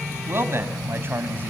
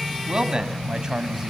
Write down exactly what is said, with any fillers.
Well then, my charming